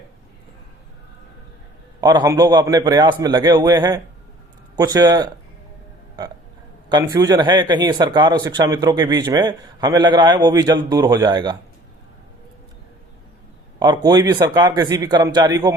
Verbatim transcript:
और हम लोग अपने प्रयास में लगे हुए हैं। कुछ कंफ्यूजन है कहीं सरकार और शिक्षा मित्रों के बीच में, हमें लग रहा है वो भी जल्द दूर हो जाएगा और कोई भी सरकार किसी भी कर्मचारी को